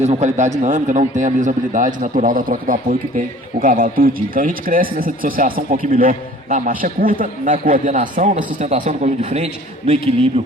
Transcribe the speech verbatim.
mesma qualidade dinâmica, não tem a mesma habilidade natural da troca do apoio que tem o cavalo turdinho. Então a gente cresce nessa dissociação um pouquinho melhor na marcha curta, na coordenação, na sustentação do conjunto de frente, no equilíbrio